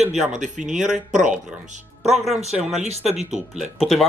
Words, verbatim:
Andiamo a definire programs. Programs è una lista di tuple. Potevamo